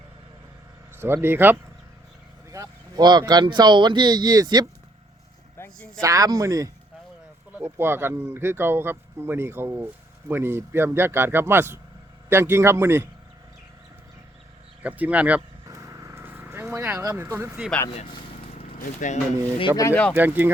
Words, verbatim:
สวัสดีครับพ่อกันเช้าวันที่ยี่สิบสามมื้อนี้พ่อกันคือเก่าครับมื้อนี้เขามื้อนี้เปลี่ยนบรรยากาศครับมาแต่งจริงครับมื้อนี้กับทีมงานครับแต่งมาอย่างครับต้นสิบสี่บาทเนี่ยแต่งมื้อนี้กับแต่งจริง